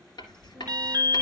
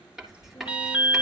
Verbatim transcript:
(no speech)